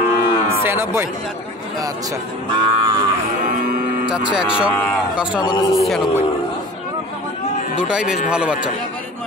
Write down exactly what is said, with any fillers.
ছিয়ানব্বই। আচ্ছা, চাচ্ছে একশো, কাস্টমার বলতেছে ছিয়ানব্বই। দুটাই বেশ ভালো বাচ্চা।